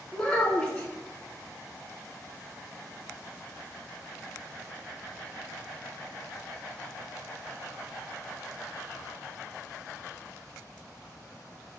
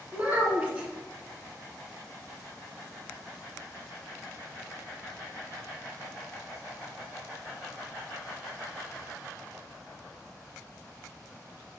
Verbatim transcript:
Mouse.